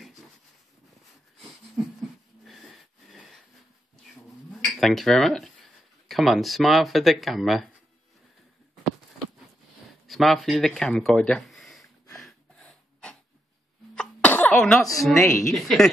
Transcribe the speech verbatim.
Thank you very much. Come on, smile for the camera. Smile for the camcorder. Oh, not sneeze.